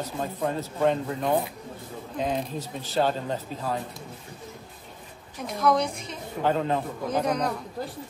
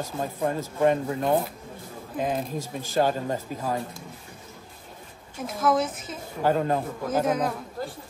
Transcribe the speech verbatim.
My friend is Bren Renault, and he's been shot and left behind. And how is he? I don't know. You I don't know. know.